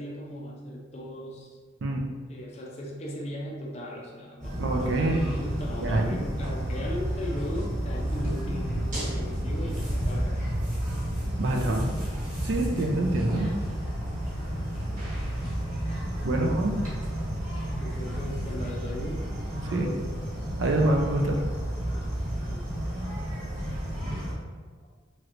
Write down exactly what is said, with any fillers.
como hacer todos Mm, eh, o sea, ese, ese viaje en total, o sea, ok, ya. a- agarré algo y luego cada quien su tiempo permitido y ya para acá. Vale, vale. Sí, entiendo, entiendo. Bueno, Juan. Yo creo que fue la de hoy. Sí. Adiós, Juan. ¿Cómo estás?